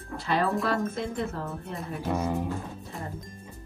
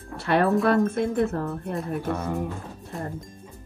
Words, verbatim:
자연광 센 데서 해야 잘 되지. 아. 잘 안 돼.